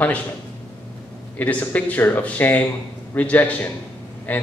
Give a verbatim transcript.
punishment. It is a picture of shame, rejection,